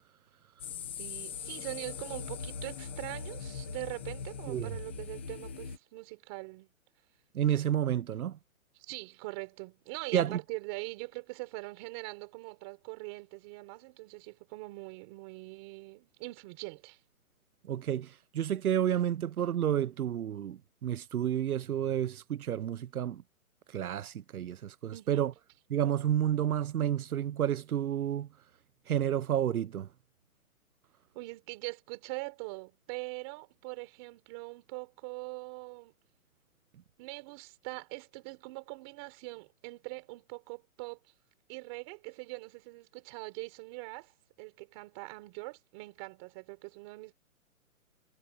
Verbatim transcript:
Sí, sí, sonidos como un poquito extraños de repente, como para Sí. lo que es el tema pues musical. En ese momento, ¿no? Sí, correcto. No, y Y a a ti, partir de ahí yo creo que se fueron generando como otras corrientes y demás, entonces sí fue como muy, muy influyente. ok, yo sé que obviamente por lo de tu estudio y eso debes escuchar música clásica y esas cosas, Ujú. pero digamos un mundo más mainstream, ¿cuál es tu género favorito? Uy, es que yo escucho de todo, pero por ejemplo, un poco me gusta esto que es como combinación entre un poco pop y reggae, qué sé yo, no sé si has escuchado Jason Mraz, el que canta I'm Yours, me encanta, o sea, creo que es uno de mis